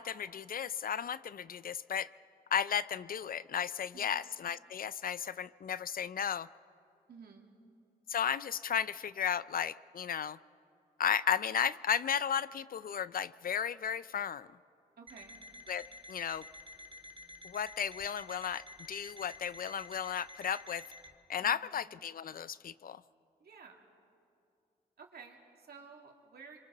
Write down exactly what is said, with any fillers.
them to do this. I don't want them to do this, but I let them do it. And I say yes, and I say yes, and I never, never say no. Mhm. So I'm just trying to figure out, like, you know, I, I mean, I've, I've met a lot of people who are like very, very firm Okay. with, you know, what they will and will not do, what they will and will not put up with. And I would Mhm. like to be one of those people. Yeah. Okay. So where